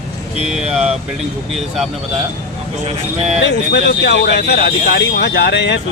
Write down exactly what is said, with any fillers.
कि बिल्डिंग झुकी है जैसे आपने बताया, तो उसमें नहीं उसमें तो क्या हो रहा है सर, अधिकारी वहाँ जा रहे हैं